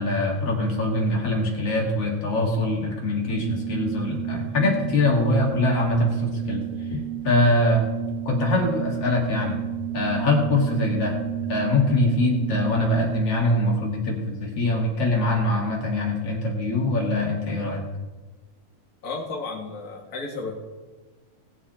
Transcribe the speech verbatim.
بروبلم سولفنج، حل مشكلات والتواصل، الكوميونيكيشن سكيلز، حاجات كتيرة وهي كلها عامة في السوفت سكيلز. فكنت حابب أسألك يعني آه، هل كورس زي ده آه، ممكن يفيد آه، وأنا بقدم يعني، والمفروض يكتب في الزفية ونتكلم عنه عامة يعني في الانترفيو، ولا أنت إيه رأيك؟ اه طبعا، آه، حاجه شبه